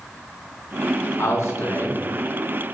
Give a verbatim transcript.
Austrade